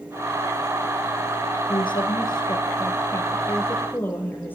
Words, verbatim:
He suddenly stopped, half-consciously, with a pillow under his